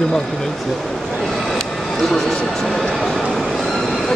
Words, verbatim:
Martinez.